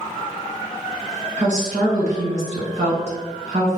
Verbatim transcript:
How startled he must have felt, how